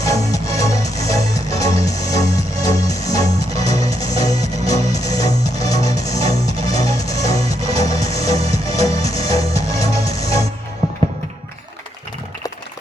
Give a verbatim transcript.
(no speech)